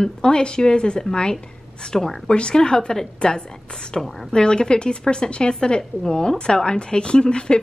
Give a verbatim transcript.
The only issue is, is it might storm. We're just gonna hope that it doesn't storm. There's like a fifty percent chance that it won't. So I'm taking the